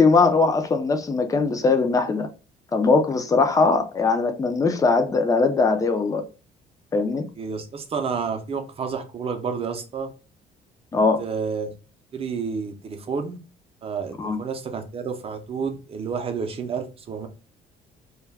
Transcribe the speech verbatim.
يومها نروح اصلا نفس المكان بسبب النحل ده. فالموقف الصراحه يعني ما اتمنوش لعد لألد اعدائي والله. فاهمني؟ يا اسطى يا اسطى، انا في موقف عاوز احكيه لك برضه يا اسطى. كنت اه. آه، بشتري تليفون. آه، اه. التليفون يا اسطى كان سعره في حدود ال واحد وعشرين ألف وسبعمية.